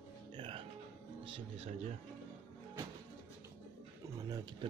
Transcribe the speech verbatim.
Ya, di sini saja mana kita